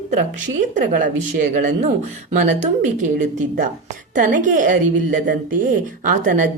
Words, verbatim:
ಕ್ಷೇತ್ರಗಳ ವಿಷಯಗಳನ್ನು ಮನತುಂಬಿ ಕೇಳುತ್ತಿದ್ದ. ತನಗೆ ಅರಿವಿಲ್ಲದಂತೆಯೇ ಆತನ